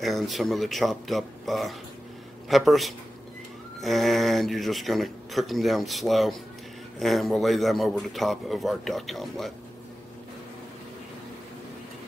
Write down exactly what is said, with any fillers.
and some of the chopped up uh, peppers, and you're just going to cook them down slow, and we'll lay them over the top of our duck omelet.